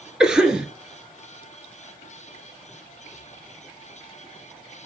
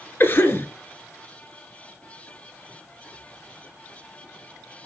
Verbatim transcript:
(no speech)